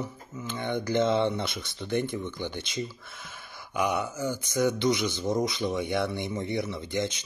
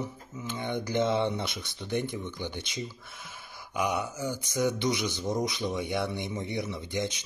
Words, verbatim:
для наших студентів, викладачів. А це дуже зворушливо, я неймовірно вдячний.